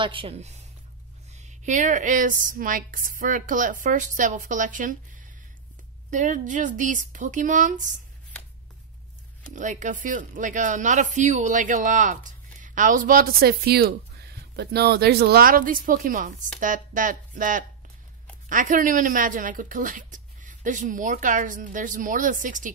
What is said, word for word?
collection. Here is my first step of collection. They're just these Pokemons, like a few, like a not a few, like a lot. I was about to say few, but no, there's a lot of these Pokemons that that that I couldn't even imagine I could collect. There's more cards, and there's more than sixty